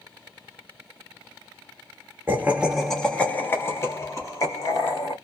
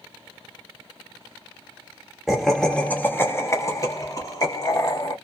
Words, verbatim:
(no speech)